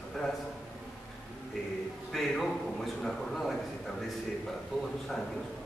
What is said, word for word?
atrás, eh, pero como es una jornada que se establece para todos los años,